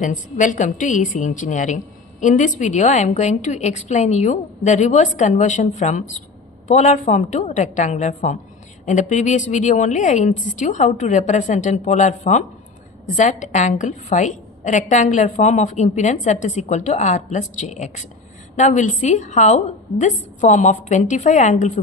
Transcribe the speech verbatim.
Friends, welcome to Easy Engineering. In this video, I am going to explain you the reverse conversion from polar form to rectangular form. In the previous video only, I insist you how to represent in polar form Z angle phi, rectangular form of impedance Z is equal to R plus J X. Now we'll see how this form of twenty-five angle